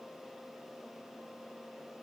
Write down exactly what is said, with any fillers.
(no speech)